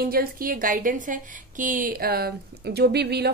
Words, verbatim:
angels की ये guidance है कि जो भी व्हील ऑफ